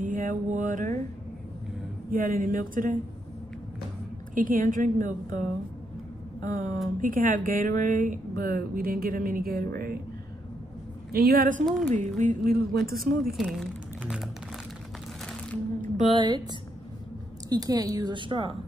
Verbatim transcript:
He had water. Yeah. You had any milk today? No. He can't drink milk though. Um, he can have Gatorade, but we didn't get him any Gatorade. And you had a smoothie. We we went to Smoothie King. Yeah. Mm-hmm. But he can't use a straw.